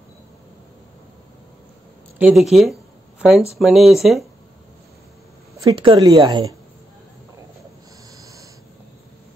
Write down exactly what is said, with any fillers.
ये देखिए फ्रेंड्स, मैंने इसे फिट कर लिया है।